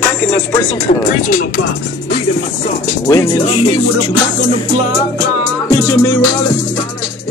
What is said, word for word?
I can express some Febreze on the box. Reading my socks. Winning shit. With a back on the block. Picture me rolling.